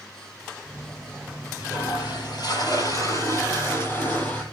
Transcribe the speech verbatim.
(no speech)